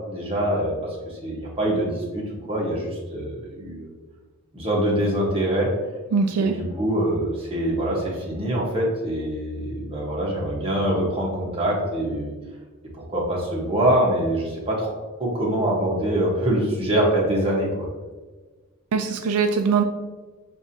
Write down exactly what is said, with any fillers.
Déjà, heu, parce que c'est il y a pas eu de dispute ou quoi, il y a juste, heu, eu une sorte de désintérêt et OK. du coup, heu, c'est voilà, c'est fini en fait et bah, voilà, j'aimerais bien reprendre contact et et pourquoi pas se voir, mais je sais pas trop comment aborder un peu le sujet après des années, quoi. Ouais, c'est ce que j'allais te deman